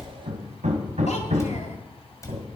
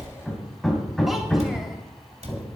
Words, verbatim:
(no speech)